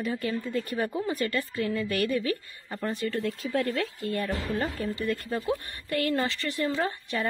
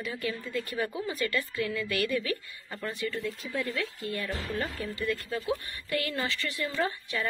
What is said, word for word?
केमती देखा मुझे स्क्रीन में देदेवि आपड़ से देखिपारे कि यार फूल केमती देखा तो ये नॉस्ट्रेसियम चारा